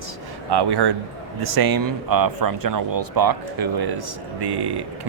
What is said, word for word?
Uh, we heard the same uh, from General Wilsbach, who is the